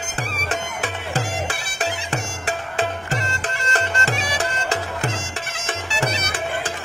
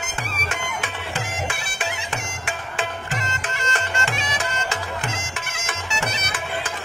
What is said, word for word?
(no speech)